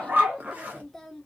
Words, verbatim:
And then